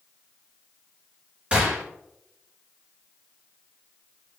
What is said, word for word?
(no speech)